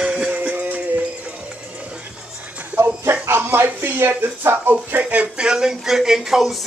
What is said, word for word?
Okay, I might be at the top, okay, and feeling good and cozy.